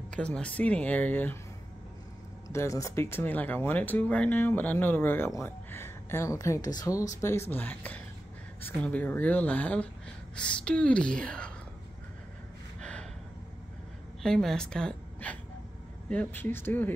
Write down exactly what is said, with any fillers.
because my seating area doesn't speak to me like I want it to right now, but I know the rug I want. And I'm gonna paint this whole space black. It's gonna be a real live studio. Hey, mascot. Yep, she's still here.